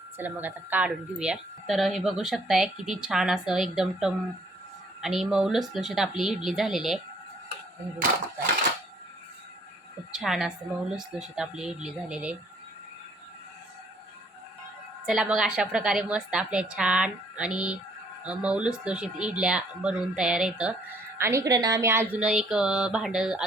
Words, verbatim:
चला मग आता काढून घेऊया. तर हे बघू शकताय किती छान असं एकदम टम आणि मऊ लुसलुशीत आपली इडली झालेली आहे. बघू शकता खूप छान असं मऊ लुसलुशीत आपली इडली झालेली आहे. चला मग अशा प्रकारे मस्त आपल्या छान आणि मऊ लुसलुशीत इडल्या बनवून तयार येतं. आणि इकडं ना आम्ही अजून एक भांडं